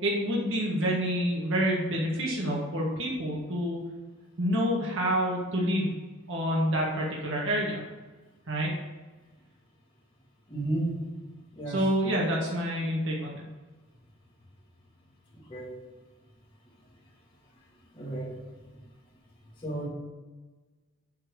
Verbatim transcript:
It would be very, very beneficial for people to know how to live on that particular area, right? Yeah. So yeah, that's my take on it. Okay. So